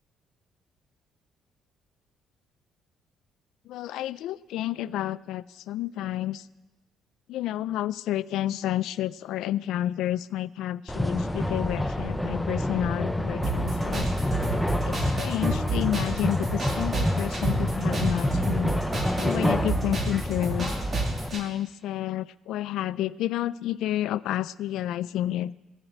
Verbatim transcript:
Well, I do think about that sometimes. You know, how certain friendships or encounters might have changed the direction of my personality or interests. It's strange to imagine that the same person could have met me with a different interest, mindset, or habit without either of us realizing it.